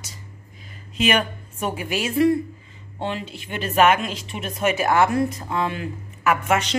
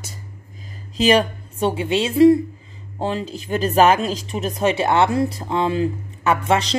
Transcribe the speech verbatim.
hier so gewesen. Und ich würde sagen, ich tue das heute Abend ähm, abwaschen.